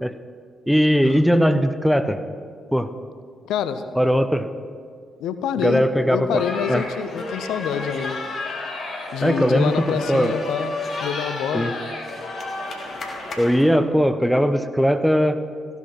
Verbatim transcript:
E, e de andar de bicicleta? Pô, Cara, hora ou outra, eu a galera parei, eu pegava pra. parei, mas eu, tinha, eu tenho saudade de, É, é que de, eu de ir lá lembro na que, pô, pracinha, pá, jogar uma bola. sim. Eu ia, pô, pegava a bicicleta.